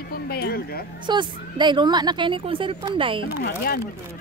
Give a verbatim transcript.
Cellphone ba yan? Sus, day, ruma na kayo ni kong cellphone, day. Ano nga yan?